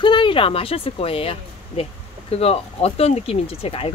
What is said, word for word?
큰아이를 아마 하셨을 거예요. 네, 그거 어떤 느낌인지 제가 알고